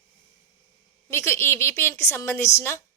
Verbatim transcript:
మీకు ఈ విపిఎన్కి సంబంధించిన